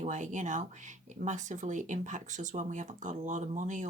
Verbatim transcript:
anyway, you know, it massively impacts us when we haven't got a lot of money